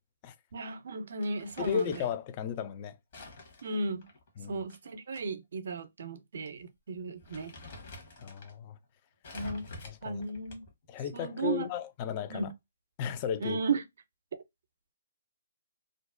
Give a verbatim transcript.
いや、ほんとに捨てるよりそうなんでかはって感じだもんね。うん、うん。そう、捨てるよりいいだろうって思ってやってるね。あなんあ、確かに。かね、やりたま、くどうなはならないかな。うん。それきうん。